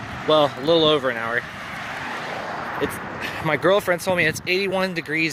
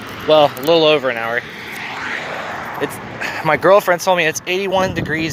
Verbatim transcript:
Well, a little over an hour. It's, my girlfriend told me it's eighty-one degrees